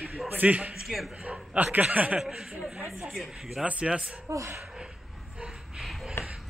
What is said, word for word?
Sí. Acá. Gracias.